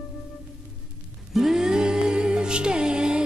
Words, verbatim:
Move, stay.